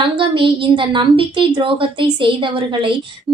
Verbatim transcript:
தங்கமே இந்த நம்பிக்கை துரோகத்தை செய்தவர்களை